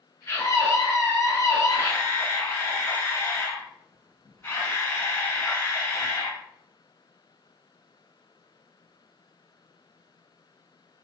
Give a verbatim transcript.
(no speech)